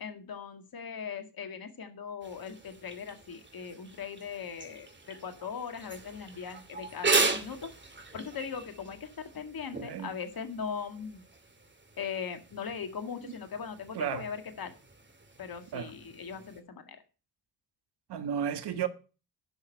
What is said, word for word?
Entonces, eh, viene siendo el, el trader así, eh, un trade de, de cuatro horas, a veces le envían de cada diez minutos. Por eso te digo que como hay que estar pendiente, okay. a veces no, eh, no le dedico mucho, sino que bueno, tengo claro. tiempo, voy a ver qué tal. Pero sí, claro. ellos hacen de esa manera. Ah, no, es que yo,